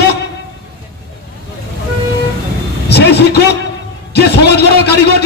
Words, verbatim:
সেই শিক্ষক যে সমাজ গড়ার কারিগর